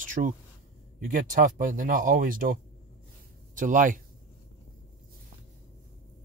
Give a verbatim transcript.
It's true. You get tough, but they're not always, though. It's a lie.